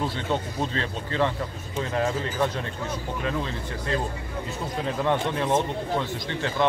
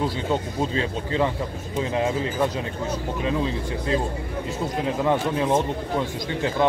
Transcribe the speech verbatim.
Kružni tok u Budvi je blokiran, kako su to i najavili građani koji su pokrenuli inicijativu i Skupština je danas donijela odluku kojom se štite prava